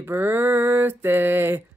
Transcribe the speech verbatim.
birthday